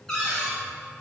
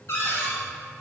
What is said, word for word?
(no speech)